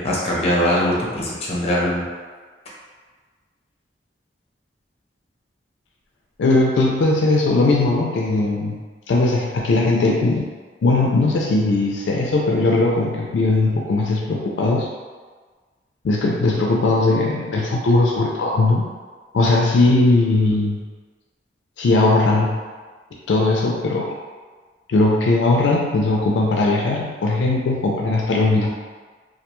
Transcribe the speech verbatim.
¿Has cambiado algo de tu percepción de algo? Eh, pues puede ser eso, lo mismo, ¿no? Que tal vez a- aquí la gente, mm, bueno, no sé si sea eso, pero yo lo veo como que viven un poco más despreocupados, desque- despreocupados de- del futuro sobre todo, ¿no? O sea, sí, sí ahorran y todo eso, pero lo que ahorran, pues lo ocupan para viajar, por ejemplo, o para gastarlo en,